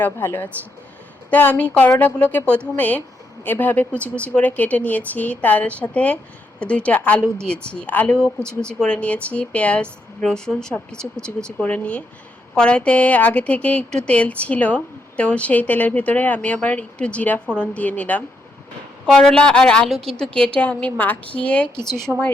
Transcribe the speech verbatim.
ভালো আছি। তো আমি করলাগুলোকে প্রথমে এভাবে কুচি কুচি করে কেটে নিয়েছি, তার সাথে দুইটা আলু দিয়েছি, আলুও কুচি কুচি করে নিয়েছি, পেঁয়াজ রসুন সব কিছু কুচি কুচি করে নিয়ে কড়াইতে আগে থেকে একটু তেল ছিল, তো সেই তেলের ভিতরে আমি আবার একটু জিরা ফোড়ন দিয়ে নিলাম। করলা আর আলু কিন্তু কেটে আমি মাখিয়ে কিছু সময়